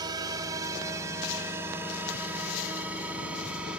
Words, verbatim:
(no speech)